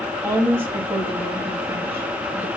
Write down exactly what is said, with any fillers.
almost before the main entrance.